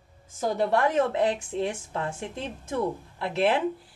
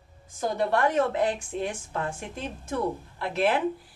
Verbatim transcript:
So the value of x is positive two. Again,